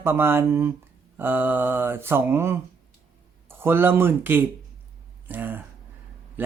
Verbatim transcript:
ประมาณเอ่อสองคนละหมื่นกีบนะ